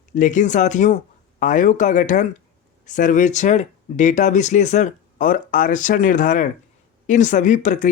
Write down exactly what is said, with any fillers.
लेकिन साथियों, आयोग का गठन, सर्वेक्षण, डेटा विश्लेषण और आरक्षण निर्धारण, इन सभी प्रक्रिया